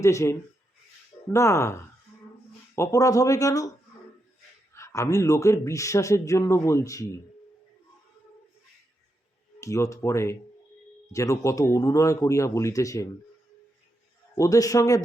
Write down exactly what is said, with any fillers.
দিতেছেন? না, অপরাধ হবে কেন? আমি লোকের বিশ্বাসের জন্য বলছি। কিয়ৎ পরে যেন কত অনুনয় করিয়া বলিতেছেন, ওদের সঙ্গে